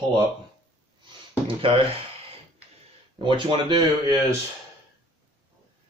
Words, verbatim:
pull up, okay? And what you want to do is